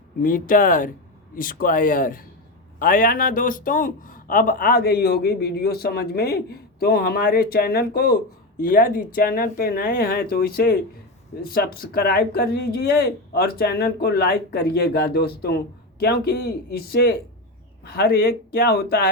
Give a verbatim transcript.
Metre square. आया ना दोस्तों? अब आ गई होगी वीडियो समझ में। तो हमारे चैनल को यदि चैनल पे नए हैं तो इसे सब्सक्राइब कर लीजिए और चैनल को लाइक करिएगा दोस्तों, क्योंकि इससे हर एक क्या होता है